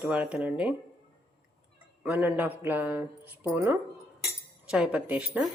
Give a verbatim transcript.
వాడతానండి. One and half గ్లా spoon చాయ్ పత్తి వేసిన.